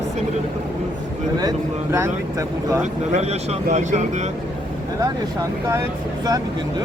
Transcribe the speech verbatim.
Semir'e katıldınız. Evet, Brandwick'te burada. Evet, neler yaşandı içeride? Neler yaşandı? Gayet güzel bir gündü.